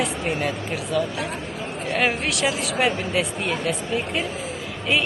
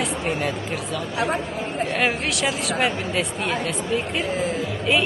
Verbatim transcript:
Dest nedir zaten. Wish alish ber bin destiye dest bekir.